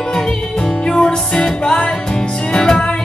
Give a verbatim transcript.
You wanna sit right, sit right.